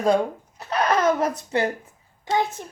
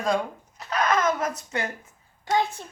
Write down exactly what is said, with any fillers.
Não. Ah, bate pet. Bate